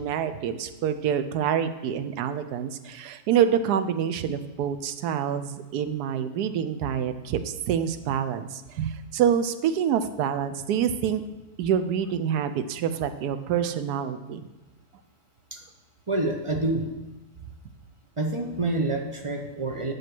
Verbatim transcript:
narratives for their clarity and elegance. You know, the combination of both styles in my reading diet keeps things balanced. So, speaking of balance, do you think your reading habits reflect your personality? Well, I do. I think my electric or